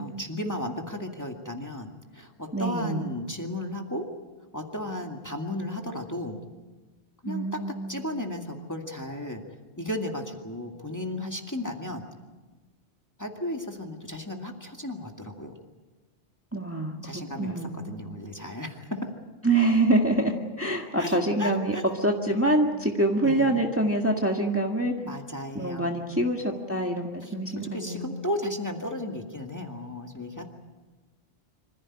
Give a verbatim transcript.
어 준비만 완벽하게 되어 있다면 네. 어떠한 질문을 하고 어떠한 반문을 하더라도 그냥 딱딱 음. 집어내면서 그걸 잘 이겨내 가지고 본인화 시킨다면 발표에 있어서는 또 자신감이 확 켜지는 것 같더라고요. 와 자신감이 그렇군요. 없었거든요 원래 잘. 아 자신감이 없었지만 지금 네. 훈련을 통해서 자신감을 어 맞아요. 많이 키우셨다 이런 말씀이신 솔직히 거네요. 지금 또 자신감이 떨어진 게 있기는 해요. 좀 얘기하